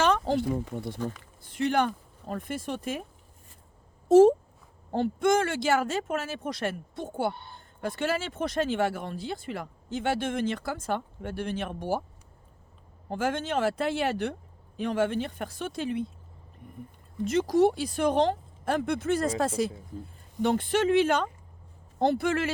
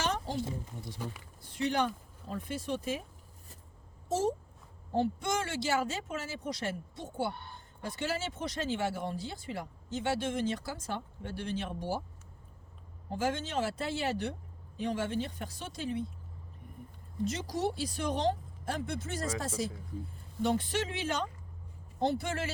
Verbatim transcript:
Celui-là, on le fait sauter. Ou on peut le garder pour l'année prochaine. Pourquoi? Parce que l'année prochaine, il va grandir celui-là. Il va devenir comme ça. Il va devenir bois. On va venir, on va tailler à deux. Et on va venir faire sauter lui. Du coup, ils seront un peu plus espacés. Donc celui-là, on peut le laisser.